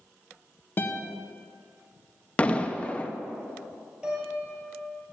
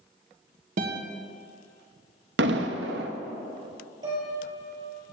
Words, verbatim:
(no speech)